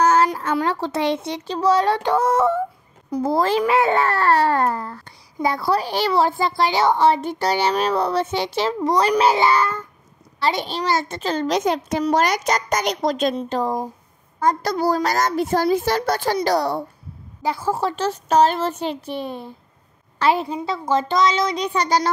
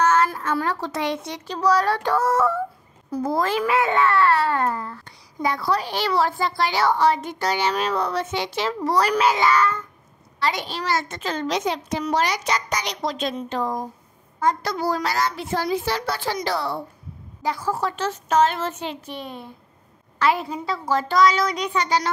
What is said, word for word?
আমরা কোথায় এসেছি বলো তো? বই মেলা। দেখো এই বর্ষাকালে অডিটোরিয়ামে বসেছে বই মেলা। আর এই মেলাটা চলবে সেপ্টেম্বরের চার তারিখ পর্যন্ত। আর তো বই মেলা ভীষণ ভীষণ পছন্দ। দেখো কত স্টল বসেছে, আর এখানটা কত আলো দিয়ে সাজানো